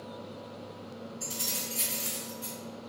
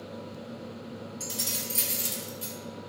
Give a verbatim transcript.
(no speech)